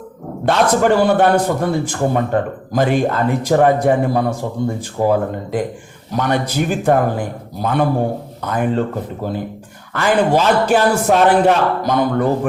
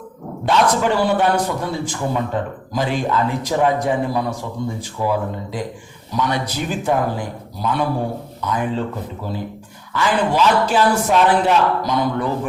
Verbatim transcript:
దాచబడి ఉన్న దాన్ని స్వతంత్రించుకోమంటారు. మరి ఆ నిత్యరాజ్యాన్ని మనం స్వతంత్రించుకోవాలనంటే మన జీవితాలని మనము ఆయనలో కట్టుకొని ఆయన వాక్యానుసారంగా మనం లోబడి